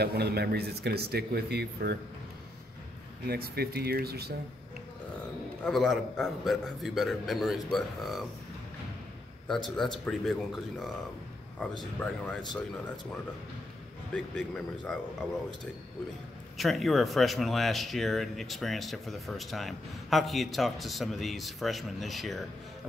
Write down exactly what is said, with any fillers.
One of the memories that's going to stick with you for the next fifty years or so? Um, I have a lot of, I have a, better, a few better memories, but um, that's a, that's a pretty big one because, you know, um, obviously bragging rights, so, you know, that's one of the big, big memories I, I would always take with me. Trent, you were a freshman last year and experienced it for the first time. How can you talk to some of these freshmen this year